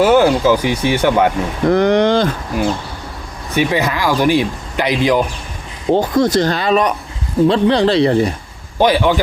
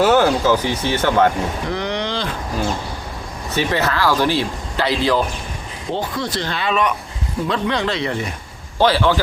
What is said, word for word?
เออมันเก่าซีซีสบัดนี่อืมอืมสิไปหาเอาตัวนี้ใจเดียวโอ้คือสิหาเลาะมัดเมืองได้ยังไงโอ้ยออก